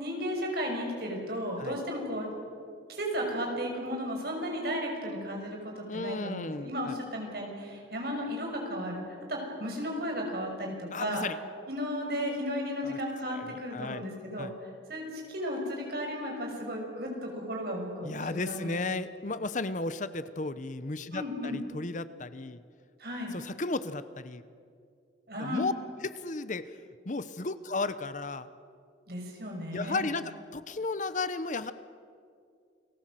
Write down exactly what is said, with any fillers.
人間社会に生きてると、どうしはい。てもこう、季節は変わっていくものの、そんなにダイレクトに感じることっうてないと思うんです。ーん、はい。今おっしゃったみたいに、山の色が変わる、あとは虫の声が変わったりとあ、まさに。か、日の出、日の入りの時間も変わってくるとはい、思うんですけはい。ど、そういう四季の移り変わりもやっぱすごいぐっと心が動くいや、です瞬間ですね。ね。ままさに今おっしゃってた通り、虫だっうんうたり鳥ん。だったり、そのはい。作物だったり、あ、もうああ。別で、もうすごく変わるからですよやはりなんか、ね。時の流れもやは